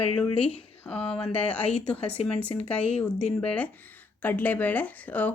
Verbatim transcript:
ಬೆಳ್ಳುಳ್ಳಿ, ಒಂದು ಐದು ಹಸಿಮೆಣಸಿನ್ಕಾಯಿ, ಉದ್ದಿನಬೇಳೆ, ಕಡಲೆಬೇಳೆ,